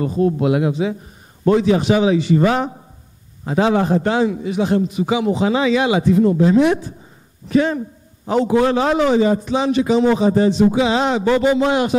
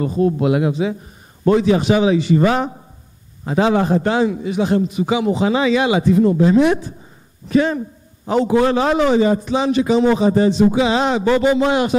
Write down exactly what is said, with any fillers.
הלכו בו לגב זה, בוא איתי עכשיו לישיבה, אתה והחתן, יש לכם צוקה מוכנה, יאללה, תבנו. באמת? כן. הוא קורא לו, הלו, עצלן שכמוך, אתה צוקה, אה? בוא בוא בוא עכשיו